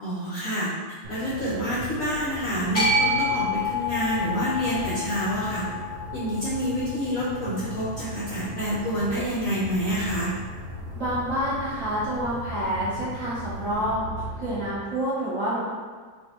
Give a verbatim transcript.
อ๋อค่ะแล้วถ้าเกิดว่าที่บ้านนะคะมีคนต้องออกไปทำงานหรือว่าเรียนแต่เช้าอะค่ะอย่างนี้จะมีวิธีลดผลกระทบจากอากาศแปรปรวนได้ยังไงไหมอะคะบางบ้านนะคะจะวางแผนเส้นทางสำรองเผื่อน้ำท่วมหรือว่า